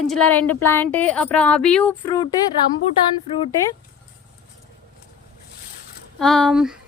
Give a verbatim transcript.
இஞ்சில் ரெண்டு பிளான்ட்டு, அப்புறம் abiu fruit, rambutan fruit,